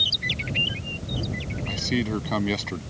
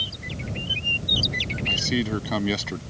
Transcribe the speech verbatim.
I seen her come yesterday.